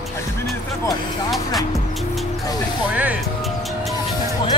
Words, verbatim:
Administra agora, ele tá na frente. Tem que correr ele. Tem que correr.